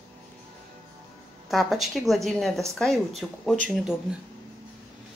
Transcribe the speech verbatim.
Тапочки, гладильная доска и утюг. Очень удобно.